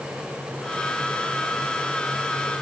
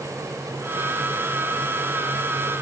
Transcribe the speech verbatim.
(no speech)